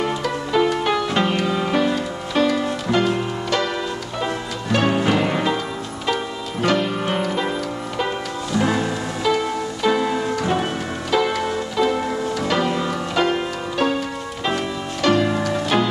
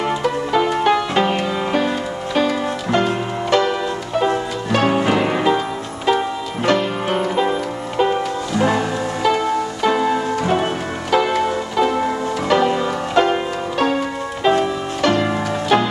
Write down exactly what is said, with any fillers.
(no speech)